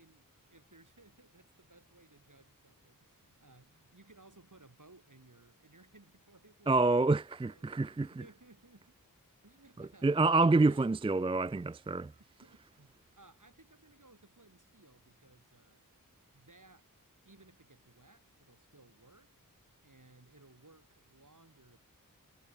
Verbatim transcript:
if there's, that's the best way to judge something. Uh, you can also put a boat in your in your inventory. Oh. I'll give you flint and steel though. I think that's fair. Uh, I think I'm gonna go with the flint and steel because uh, that, even if it gets wet, it'll still work, and it'll work longer